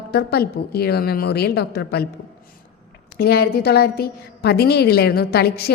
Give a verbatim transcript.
Doctor Palpu, Ezhava memorial doctor Palpu. ഇനി ആയിരത്തി തൊള്ളായിരത്തി പതിനേഴിലായിരുന്നു തളിക്ഷ